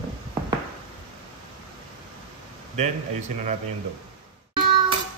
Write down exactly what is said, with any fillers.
Then, ayusin na natin yung dough.